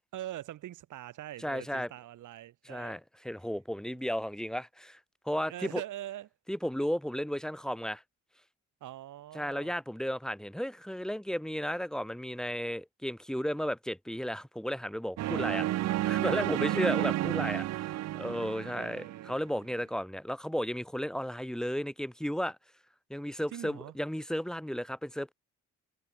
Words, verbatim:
เออ something star ใช่ ใช่ Galaxy Star Online ใใช่ ช่ เห็น โอ้โฮ ผมนี่เบียวของจริงเปล่า เพราะว่าเอที่ผม อ ๆ ที่ผมรู้ว่าผมเล่นเวอร์ชันคอมไง อ๋อ ใช่ แล้วญาติผมเดินมาผ่านเห็น เฮ้ย เคยเล่นเกมนี้นะ แต่ก่อนมันมีใน GameCube ด้วยเมื่อแบบ เจ็ด ปีที่แล้ว ผมก็เลยหันไปบอก พูดอะไรอะ ตอนแรกผมไม่เชื่อว่าแบบพูดอะไรอะ เออ ใช่ อื เขาเลยบอกเนี่ยแต่ก่อนเนี่ย แล้วเขาบอกยังมีคนเล่นออนไลน์อยู่เลยใน GameCube อะ ยังมีเซิร์ฟ จริงเซิร์ฟ เหรอ? ยังมีเซิร์ฟรันอยู่เลยครับ เป็นเซิร์ฟ